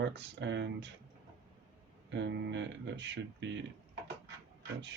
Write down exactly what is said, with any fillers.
works, and and that should be that